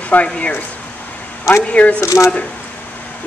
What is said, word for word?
five years. I'm here as a mother.